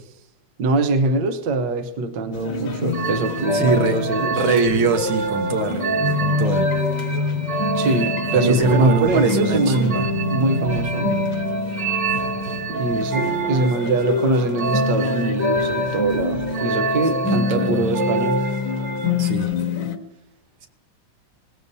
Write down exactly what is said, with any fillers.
No, ese género está explotando mucho. Peso Sí, Pluma, re- todos ellos. revivió, sí, con toda, re- con toda. Sí, A mí Peso ese Pluma, género por me ejemplo, parece ese una chimba. man muy famoso. Y sí, ese man ya lo conocen en Estados Unidos, en todo lado. Y eso que canta puro español. Sí.